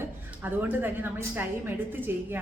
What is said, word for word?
അതുകൊണ്ട് തന്നെ നമ്മൾ ടൈം എടുത്ത് ചെയ്യുകയാണ്.